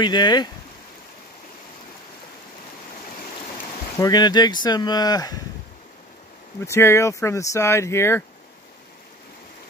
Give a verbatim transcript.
Day. We're gonna dig some uh, material from the side here.